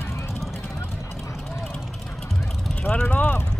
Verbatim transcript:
Shut it off.